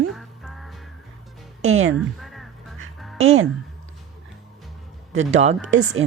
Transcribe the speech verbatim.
in. In. The dog is in